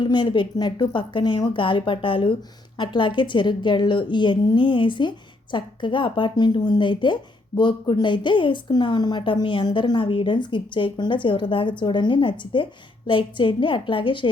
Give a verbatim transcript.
మీద పెట్టినట్టు పక్కనేమో గాలిపటాలు అట్లాగే చెరుగ్గళ్ళు ఇవన్నీ వేసి చక్కగా అపార్ట్మెంట్ ముందైతే బోక్కుండా అయితే వేసుకున్నాం అనమాట. మీ అందరూ నా వీడియోని స్కిప్ చేయకుండా చివరి దాకా చూడండి. నచ్చితే లైక్ చేయండి, అట్లాగే షేర్